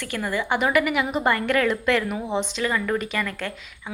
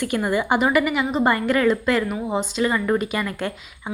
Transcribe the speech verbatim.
താമസിക്കുന്നത്. അതുകൊണ്ട് തന്നെ ഞങ്ങൾക്ക് ഭയങ്കര എളുപ്പമായിരുന്നു ഹോസ്റ്റൽ കണ്ടുപിടിക്കാനൊക്കെ.